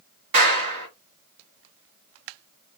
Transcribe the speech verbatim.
(no speech)